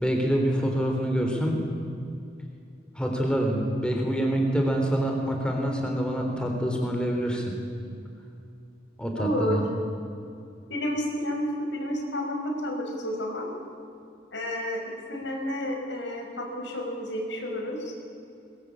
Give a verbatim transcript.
Belki de bir fotoğrafını görsem hatırlarım. Belki bu yemekte ben sana makarna, sen de bana tatlı ısmarlayabilirsin. O tatlıdan. Olur. Benim isteyeceğim, benim İstanbul'da alırız o zaman. Ee, ikisinden de e, tatmış oluruz, yemiş oluruz.